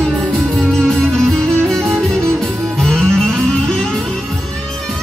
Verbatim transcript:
(no speech)